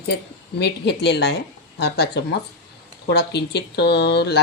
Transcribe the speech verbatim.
ते मीठ घेतलेलं आहे अर्धा चम्मच, थोडा किंचित लाल